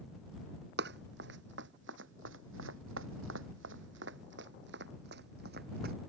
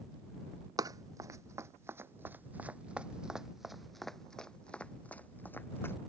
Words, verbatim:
(no speech)